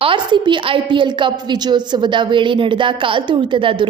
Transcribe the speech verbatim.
RCB IPL cup ವಿಜಯೋತ್ಸವದ ವೇಳೆ ನಡೆದ ಕಾಲ್ತುಳಿತದ ದುರ